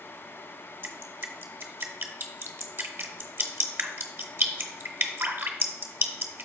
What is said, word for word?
(no speech)